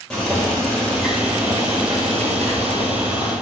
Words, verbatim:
(no speech)